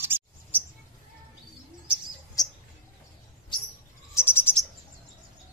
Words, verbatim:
(no speech)